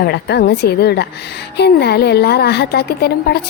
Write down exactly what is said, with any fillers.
അവിടൊക്കെ അങ്ങ് ചെയ്ത് വിടാം. എന്തായാലും എല്ലാം റാഹത്താക്കി തരും പടച്ച